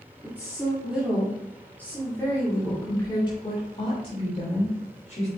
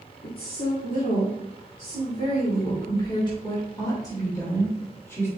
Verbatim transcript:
It's so little, so very little compared to what ought to be done, she